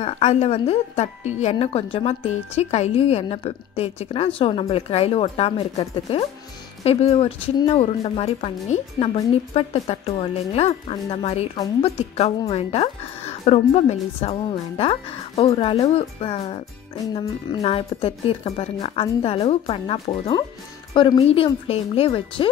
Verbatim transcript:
அதில் வந்து தட்டி எண்ணெய் கொஞ்சமாக தேய்ச்சி கையிலையும் எண்ணெய் தேய்ச்சிக்கிறேன். ஸோ நம்மளுக்கு கையில் ஒட்டாமல் இருக்கிறதுக்கு இப்போ ஒரு சின்ன உருண்டை மாதிரி பண்ணி நம்ம நிப்பட்டை தட்டுவோம் இல்லைங்களா, அந்த மாதிரி ரொம்ப திக்காகவும் வேண்டாம், ரொம்ப மெலிசாகவும் வேண்டாம், ஒரு அளவு இந்த நான் இப்போ தட்டியிருக்கேன் பாருங்கள், அந்த அளவு பண்ணால் போதும். ஒரு மீடியம் ஃப்ளேம்லேயே வச்சு